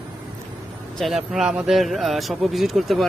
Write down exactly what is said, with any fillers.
চাইলে আপনারা আমাদের শপে ভিজিট করতে পারেন।